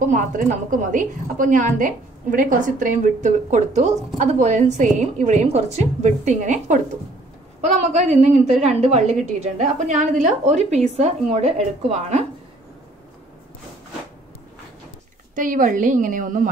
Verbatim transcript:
മാത്രമേ നമുക്ക് മതി. അപ്പോൾ ഞാൻ ഇവിടെ കുറച്ച് ഇത്രയും വിട്ട് കൊടുത്തു. അതുപോലെ സെയിം ഇവിടെയും കുറച്ച് വിട്ട് ഇങ്ങനെ കൊടുത്തു. അപ്പോൾ നമുക്ക് ഇതിന്ന് ഇങ്ങനത്തെ രണ്ട് വള്ളി കിട്ടിയിട്ടുണ്ട്. അപ്പോൾ ഞാനിതിൽ ഒരു പീസ് ഇങ്ങോട്ട് എടുക്കുവാണ്. ഈ വള്ളി ഇങ്ങനെ ഒന്ന്